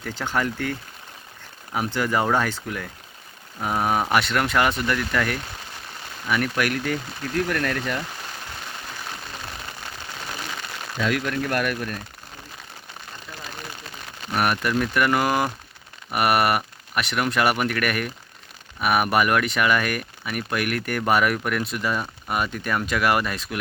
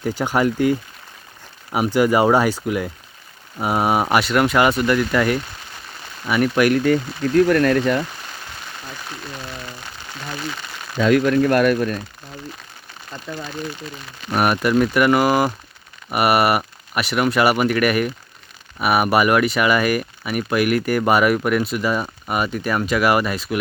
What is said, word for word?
त्याच्या खालती आमचं जावडा हायस्कूल आहे, आश्रमशाळासुद्धा तिथे आहे. आणि पहिली ते कितवीपर्यंत आहे रे शाळा? दहावी दहावीपर्यंत की बारावीपर्यंत आहे? आता बारावीपर्यंत. तर मित्रांनो आश्रमशाळा पण तिकडे आहे, बालवाडी शाळा आहे आणि पहिली ते बारावीपर्यंतसुद्धा तिथे आमच्या गावात हायस्कूल आहे.